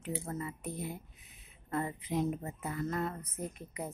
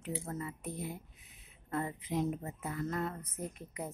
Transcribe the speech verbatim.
video बनाती है और फ्रेंड बताना उसे कि कैसे